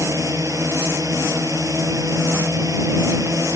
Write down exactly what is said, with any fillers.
(no speech)